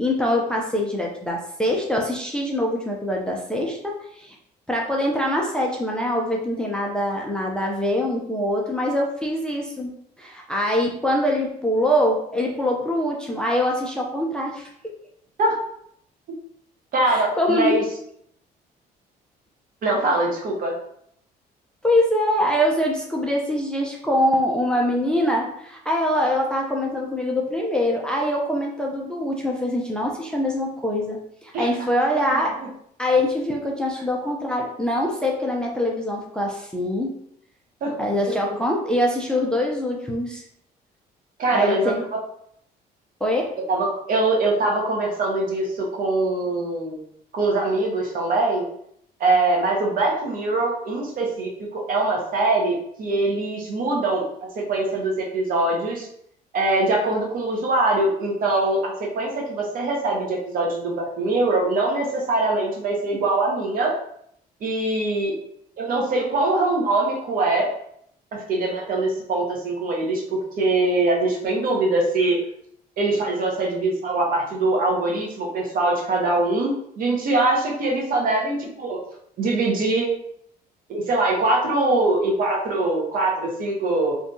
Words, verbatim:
Então, eu passei direto da sexta, eu assisti de novo o último episódio da sexta, pra poder entrar na sétima, né? Óbvio que não tem nada, nada a ver um com o outro, mas eu fiz isso. Aí, quando ele pulou, ele pulou pro último. Aí eu assisti ao contrário. Cara, como mas... Não, fala, desculpa. Pois é, aí eu, eu descobri esses dias com uma menina, aí ela, ela tava comentando comigo do primeiro, aí eu comentando do último, eu falei assim, a gente não assistiu a mesma coisa. Aí a gente foi olhar, aí a gente viu que eu tinha assistido ao contrário. Não sei porque na minha televisão ficou assim, mas eu assisti ao contrário, e eu assisti os dois últimos. Cara, aí, eu, tava... Oi? Eu tava, eu, eu tava conversando disso com, com os amigos também. É, mas o Black Mirror, em específico, é uma série que eles mudam a sequência dos episódios é, de acordo com o usuário. Então, a sequência que você recebe de episódios do Black Mirror não necessariamente vai ser igual à minha. E eu não sei quão randômico é. Eu fiquei debatendo esse ponto assim com eles, porque a gente ficou em dúvida se eles faziam essa divisão a partir do algoritmo pessoal de cada um. A gente acha que eles só devem, tipo, dividir, sei lá, em quatro, em quatro, quatro, cinco